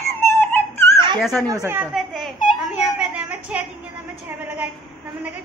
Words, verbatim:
कैसा नहीं हो सकता? हम यहाँ पे थे, हम यहाँ पे थे, हमें छह दिन के अंदर छह पे लगाए, हमने